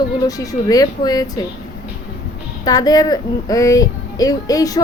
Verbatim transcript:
কতগুলো শিশু রেপ হয়েছে, তাদের এই এইসব